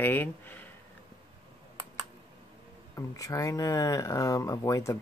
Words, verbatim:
I'm trying to um, avoid the